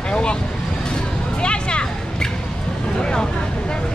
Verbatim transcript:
还有啊。